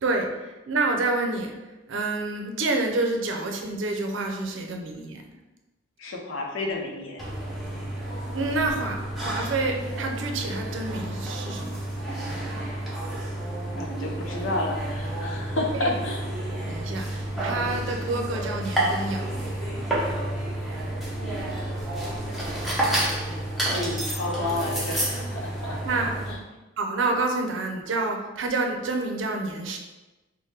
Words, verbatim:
对，那我再问你，嗯，见人就是矫情这句话是谁的名言？是华妃的名言。嗯那华华妃她具体她真名是什么？就不知道了。等一下，她的哥哥叫年羹尧。超高了这个。那，哦，那我告诉你答案，叫他叫真名叫年